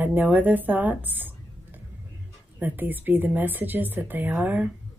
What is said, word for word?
No other thoughts. Let these be the messages that they are.